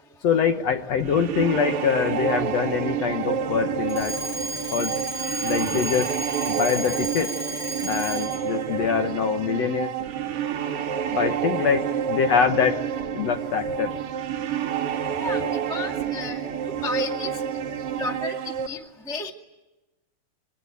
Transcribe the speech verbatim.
So like I, I don't think like uh, they have done any kind of work in that, or like they just buy the ticket and just they are now millionaires. So I think like they have that luck factor. Yeah, because uh, to buy this lottery ticket, they